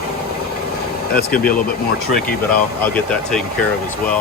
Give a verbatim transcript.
That's going to be a little bit more tricky, but I'll, I'll get that taken care of as well.